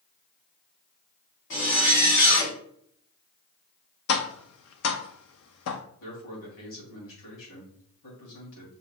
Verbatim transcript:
Therefore, the Hayes administration represented